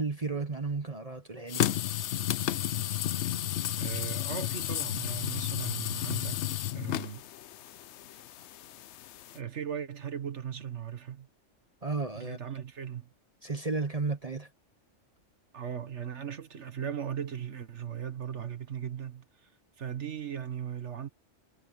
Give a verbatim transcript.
هل في روايات معينة ممكن اقراها تقولها لي؟ اه في طبعا، يعني مثلا عندك آه، في رواية هاري بوتر مثلا لو عارفها، اه دي يعني اتعملت فيلم. السلسلة الكاملة بتاعتها. اه يعني انا شفت الافلام وقريت ال- الروايات برضو عجبتني جدا. فدي يعني لو